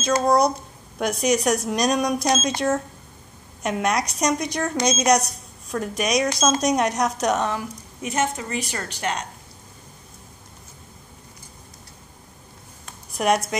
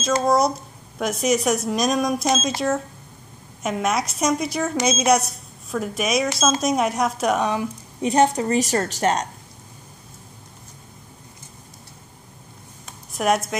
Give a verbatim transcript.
world, but see it says minimum temperature and max temperature. Maybe that's for the day or something. I'd have to um you'd have to research that. So that's basically